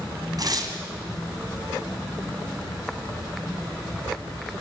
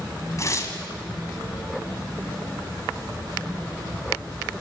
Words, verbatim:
(no speech)